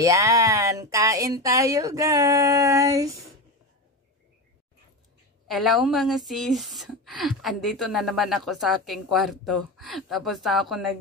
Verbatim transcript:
Yan, kain tayo guys. Hello mga sis. Andito na naman ako sa aking kwarto. Tapos na ako nag